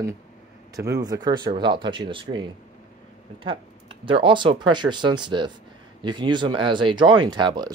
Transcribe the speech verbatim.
to move the cursor without touching the screen. And tap. They're also pressure sensitive. You can use them as a drawing tablet